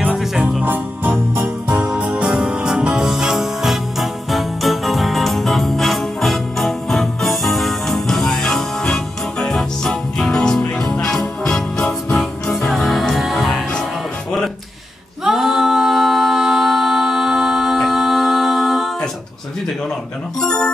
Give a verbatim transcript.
Non ti sento. Esatto, sentite che è un organo?